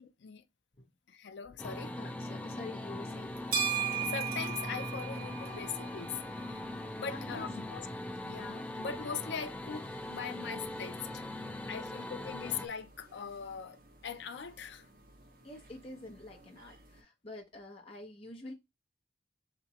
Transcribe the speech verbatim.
Ye- Hello, sorry. Uh, so, sorry, you were saying. Sometimes I follow YouTube recipes, but you know, Uh, most, yeah, but mostly I cook by my taste. I feel cooking is like uh, an art. yes, it is an, like an art, but uh, I usually